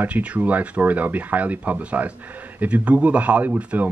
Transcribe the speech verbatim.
actually true life story that would be highly publicized. If you Google the Hollywood film